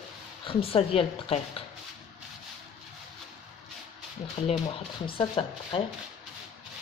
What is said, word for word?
خمسة ديال الدقائق، نخليهم واحد خمسة تاع الدقائق